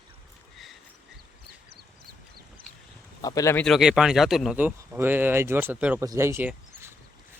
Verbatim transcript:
આ પહેલાં મિત્રો કંઈ પાણી જતું જ નહોતું, હવે આજ વરસાદ પડ્યો પછી જાય છે.